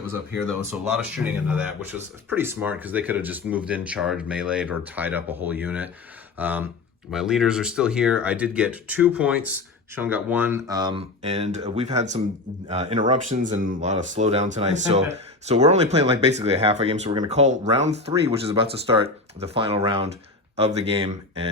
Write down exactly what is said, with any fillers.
was up here though, so a lot of shooting into that, which was pretty smart because they could have just moved in, charged, meleeed, or tied up a whole unit. Um, my leaders are still here. I did get two points. Sean got one, um, and we've had some uh, interruptions and a lot of slowdown tonight. So, so we're only playing like basically a half a game. So we're going to call round three, which is about to start, the final round of the game. And